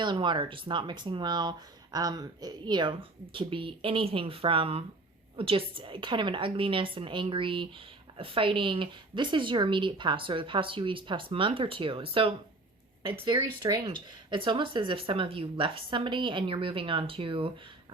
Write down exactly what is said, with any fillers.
and water just not mixing well. Um, you know, could be anything from just kind of an ugliness and angry fighting. This is your immediate past, or the past few weeks, past month or two. So it's very strange. It's almost as if some of you left somebody and you're moving on to